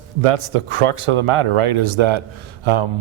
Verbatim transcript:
that's the crux of the matter, right? Is that um,